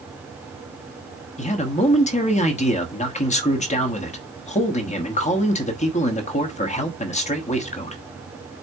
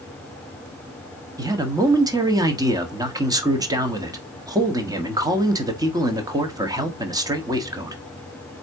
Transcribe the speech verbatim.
He had a momentary idea of knocking Scrooge down with it, holding him and calling to the people in the court for help and a straight waistcoat.